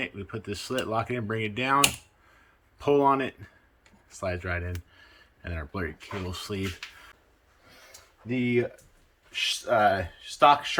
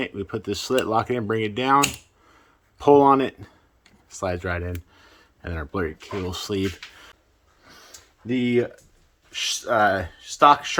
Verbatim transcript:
We put this slit, lock it in, bring it down, pull on it, slides right in, and then our blurry cable sleeve. The uh, stock